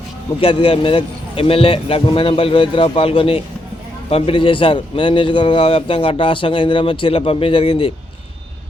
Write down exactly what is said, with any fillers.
ముఖ్య అతిథిగా Medak MLA doctor Mynampally Rohit Rao పాల్గొని పంపిణీ చేశారు. మెదక్ నియోజకవర్గ వ్యాప్తంగా అట్టహాసంగా ఇందిరమ్మ చీరల పంపిణీ జరిగింది.